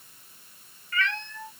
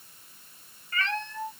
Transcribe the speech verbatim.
(no speech)